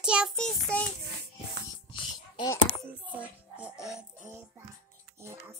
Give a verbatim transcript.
que eu fiz é a fiz é é é é